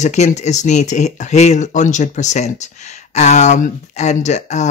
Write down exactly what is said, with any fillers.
een kind is niet heel honderd procent. Um, and uh,